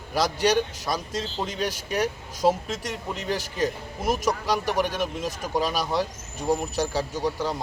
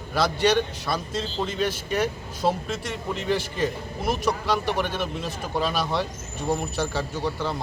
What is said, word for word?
রাজ্যের শান্তির পরিবেশকে, সম্প্রীতির পরিবেশকে কোনো চক্রান্ত করে যেন বিনষ্ট করা না হয়। যুব মোর্চার কার্যকর্তারা